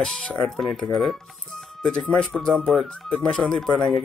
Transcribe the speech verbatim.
Add பண்ணிட்டு இருக்காரு. இந்த செக் மேஷ் கொடுத்தா போ செக் மேஷ் வந்து இப்போ நாங்கள்